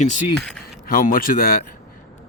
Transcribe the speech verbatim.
You can see how much of that